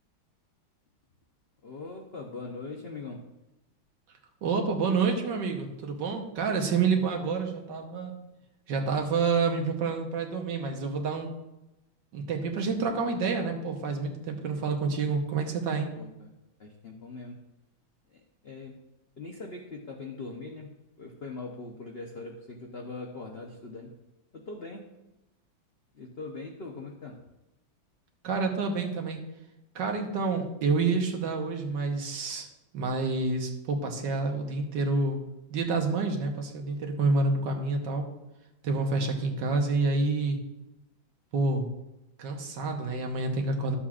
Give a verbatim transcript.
Opa, boa noite, amigão. Opa, boa noite, meu amigo. Tudo bom? Cara, você me ligou agora, eu já tava, já tava me preparando para ir dormir, mas eu vou dar um, um tempinho pra gente trocar uma ideia, né? Pô, faz muito tempo que eu não falo contigo. Como é que você tá, hein? Pô, cara, faz tempo mesmo. É, eu nem sabia que tu tava indo dormir, né? Foi mal por, por ligar essa hora, eu pensei que tu tava acordado estudando. Eu tô bem, eu tô bem, e tu, como é que tá? Cara, eu tô bem também. Cara, então, eu ia estudar hoje, mas, mas, pô, passei a- o dia inteiro, Dia das Mães, né? Passei o dia inteiro comemorando com a minha e tal. Teve uma festa aqui em casa e aí, pô, cansado, né? E amanhã tem que acordar.